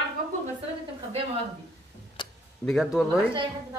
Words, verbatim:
بجد والله؟